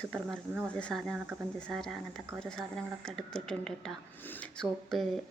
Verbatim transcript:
Super മാർക്കറ്റിൽ നിന്ന് കുറച്ച് സാധനങ്ങളൊക്കെ പഞ്ചസാര അങ്ങനത്തെ ഒക്കെ ഓരോ സാധനങ്ങളൊക്കെ എടുത്തിട്ടുണ്ട് കേട്ടോ. സോപ്പ്